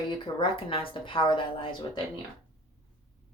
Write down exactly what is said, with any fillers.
you can recognize the power that lies within you.